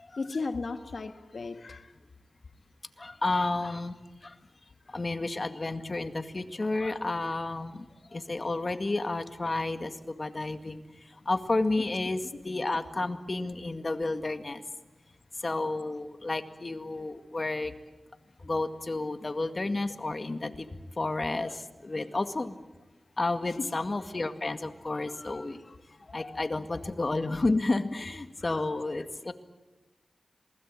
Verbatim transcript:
which you have not tried yet. Um, I mean, which adventure in the future? Um, yes, I already uh, tried the scuba diving. Uh, for me, is the uh, camping in the wilderness. So, like you were go to the wilderness or in the deep forest with also uh, with some of your friends, of course. So, we, I, I don't want to go alone. So it's